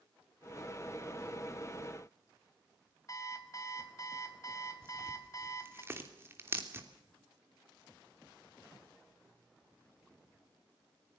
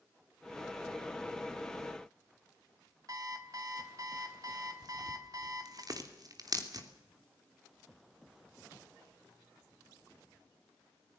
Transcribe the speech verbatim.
(no speech)